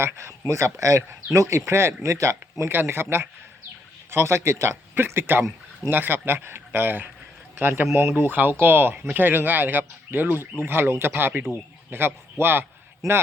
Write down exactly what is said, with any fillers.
เหมือนกับนกอีแพร่เนื่องจากเหมือนกันนะครับนะเขาสังเกตจากพฤติกรรมนะครับนะแต่การจะมองดูเขาก็ไม่ใช่เรื่องง่ายนะครับเดี๋ยวลุงลุงพาหลงจะพาไปดูนะครับว่า